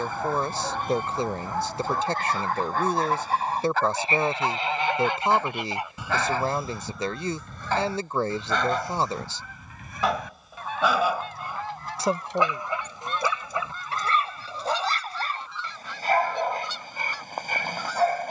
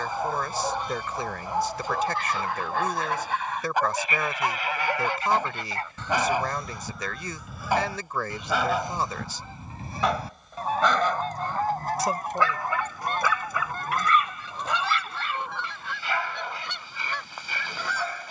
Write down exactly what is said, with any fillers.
their forests, their clearings, the protection of their rulers, their prosperity, their poverty, the surroundings of their youth, and the graves of their fathers. Some point.